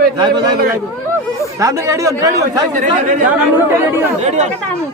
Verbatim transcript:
যাইবো যাইবো যাইবো সামনে রেডি হন রেডি হন রেডি হন রেডি হন